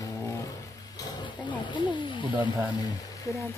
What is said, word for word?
ไปไหนคะลุงอุดรธานีอุดร